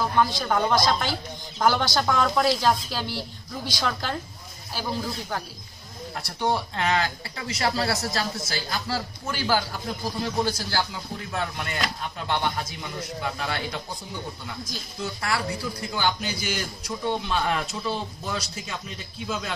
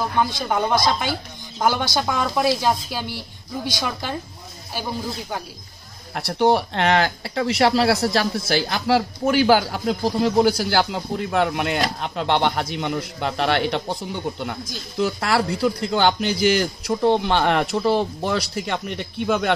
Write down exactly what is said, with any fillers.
মানুষের ভালোবাসা পাই। ভালোবাসা পাওয়ার পরে যে আজকে আমি রুবি সরকার এবং রুবি পাগলি। আচ্ছা, তো একটা বিষয় আপনার কাছে জানতে চাই, আপনার পরিবার, আপনি প্রথমে বলেছেন যে আপনার পরিবার মানে আপনার বাবা হাজি মানুষ বা তারা এটা পছন্দ করতো না, তো তার ভিতর থেকেও আপনি যে ছোট ছোট বয়স থেকে আপনি এটা কিভাবে